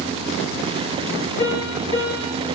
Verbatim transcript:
(no speech)